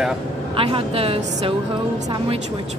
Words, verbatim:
Yeah. I had the Soho sandwich, which